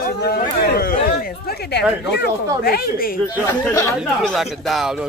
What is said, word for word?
Oh, look at that hey, beautiful baby. You look like a doll.